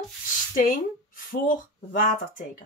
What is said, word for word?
steen voor waterteken.